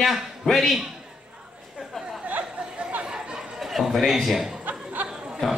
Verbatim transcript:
Ya, ready? Conferencia.